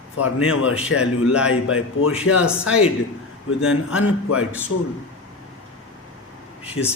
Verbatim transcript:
For never shall you lie by Portia's side with an unquiet soul. She